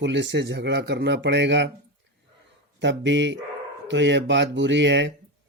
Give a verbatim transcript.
Police से झगड़ा करना पड़ेगा, तब भी तो यह बात बुरी है।